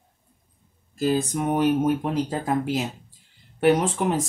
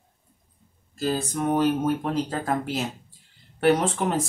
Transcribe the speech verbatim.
que es muy, muy bonita también. Podemos comenzar